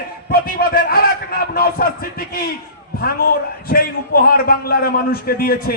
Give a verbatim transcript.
প্রতিবাদের আরেক নাম নওশাদ সিদ্দিকী ভাঙর সেই উপহার বাংলার মানুষকে দিয়েছে।